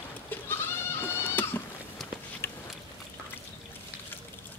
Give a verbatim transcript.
(no speech)